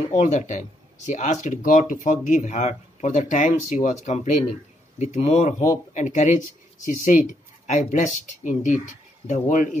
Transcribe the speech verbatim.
all the time. She asked God to forgive her for the times she was complaining. With more hope and courage, she said, "I am blessed indeed. The world is